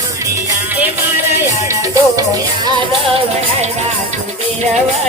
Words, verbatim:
મારા યાદ તો યાદ